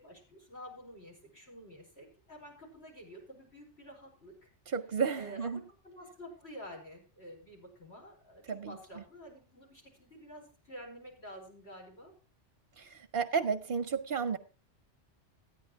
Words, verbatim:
Başlıyorsun, "A, bunu mu yesek, şunu mu yesek?" Hemen kapına geliyor. Tabii büyük bir rahatlık, Çok güzel. eee, ama çok da masraflı yani, eee, bir bakıma, eee, çok Tabii ki. masraflı. Hani, bunu bir şekilde biraz frenlemek lazım galiba. Eee, evet, seni çok iyi anlıyorum.